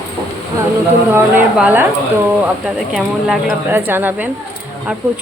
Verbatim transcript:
নতুন ধরনের বালা। তো আপনাদের কেমন লাগলো আপনারা জানাবেন। আর প্রচুর